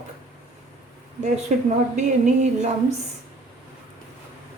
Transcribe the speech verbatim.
There should not be any lumps.